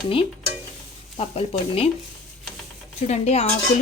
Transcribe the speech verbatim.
పప్పల పొడిని చూడండి. ఆకులు